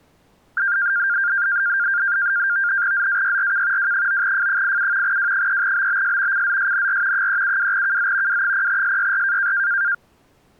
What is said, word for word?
(no speech)